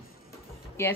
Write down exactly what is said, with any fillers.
Yes.